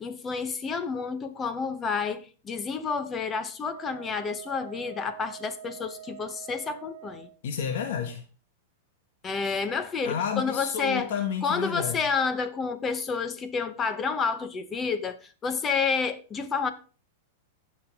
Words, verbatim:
influencia muito como vai desenvolver a sua caminhada e a sua vida a partir das pessoas que você se acompanha. Isso é verdade. É, meu filho, quando você, quando você anda com pessoas que têm um padrão alto de vida, você, de forma